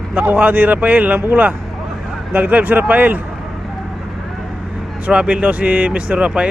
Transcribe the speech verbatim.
Nakuha ni Rafael ng bula. Nag-drive si Rafael. Travel daw si Mister Rafael.